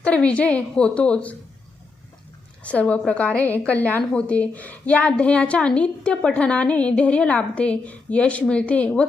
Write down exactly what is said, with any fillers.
तर विजय होतोच. सर्व प्रकारे कल्याण होते. या अध्यायाच्या नित्य पठनाने धैर्य लाभते, यश मिळते व